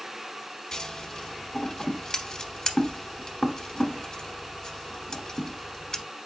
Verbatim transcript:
(no speech)